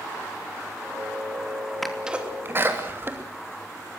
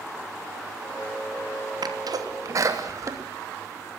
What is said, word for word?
(no speech)